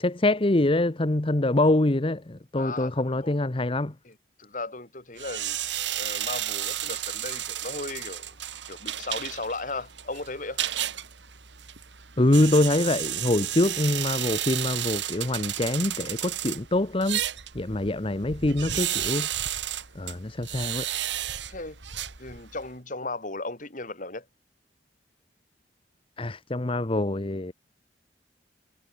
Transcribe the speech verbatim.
Xét xét cái gì đấy, thân Thunderbolt gì đấy. Tôi À, tôi không nói tiếng Thunderbolt. Anh hay lắm. Ê, thực ra tôi tôi thấy là ờ, Marvel các cái đợt gần đây kiểu nó hơi kiểu kiểu bị sáu đi sáu lại ha. Ông có thấy vậy không? Ừ, tôi thấy vậy. Hồi trước Marvel, phim Marvel kiểu hoành tráng, kể cốt truyện tốt lắm. Vậy mà dạo này mấy phim nó cứ kiểu ờ, nó sao sao ấy. Thế, ừ, trong trong Marvel là ông thích nhân vật nào nhất? À, trong Marvel thì